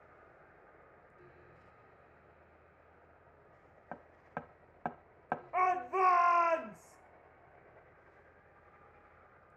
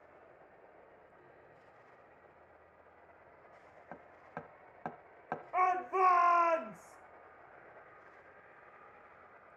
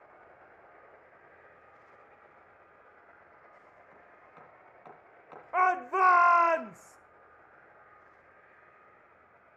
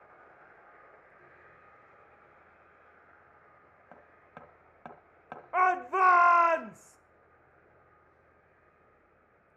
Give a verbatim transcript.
Advance!